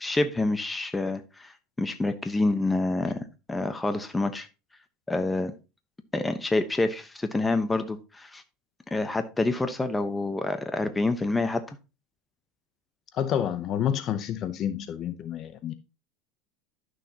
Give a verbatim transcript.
شبه مش مش مركزين آه، آه، خالص في الماتش. آه، يعني شايف شايف في توتنهام برضو، آه، حتى ليه فرصة لو أربعين في المية حتى. اه طبعا، هو الماتش خمسين خمسين مش أربعين في المية يعني.